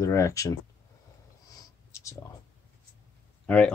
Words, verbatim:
direction. So, all right.